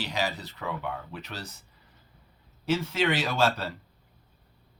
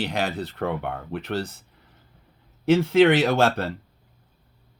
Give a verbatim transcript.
he had his crowbar, which was, in theory, a weapon.